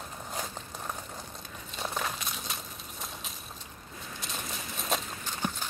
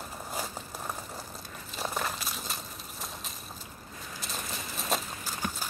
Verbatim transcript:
(no speech)